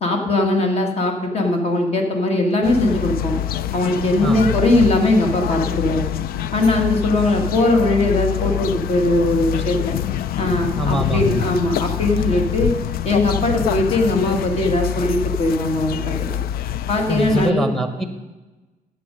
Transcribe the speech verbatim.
சாப்பிடுவாங்க. நல்லா சாப்பிட்டுட்டு நமக்கு அவங்களுக்கு ஏத்த மாரி எல்லாமே செஞ்சு குடுப்போம். அவங்களுக்கு எந்த ஆ. குறையும் இல்லாம எங்க அப்பா பார்த்துக்குருவாரு. ஆனா வந்து சொல்லுவாங்கல்ல, போற வழியில ஏதாவது போட்டு போயிரு ஒரு விஷயத்த. ஆ ஆமாமா. அப்படி ஆமா. அப்படின்னு சொல்லிட்டு எங்க அப்பாட்ட போயிட்டு எங்க அம்மாவ பத்தி ஏதாவது சொல்லிட்டு போயிருவாங்க ஒரு கதை. நீங்க பார்த்தீங்கன்னா சொல்லுங்க நல் அவங்க அப்பி